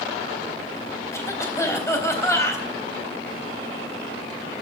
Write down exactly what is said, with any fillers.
(no speech)